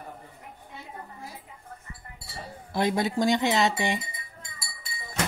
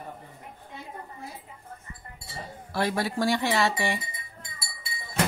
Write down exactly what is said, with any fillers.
O, ibalik mo na yan kay ate.